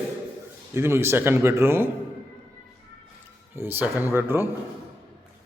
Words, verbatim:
ఇది మీకు second bedroom. ఇది సెకండ్ బెడ్రూమ్.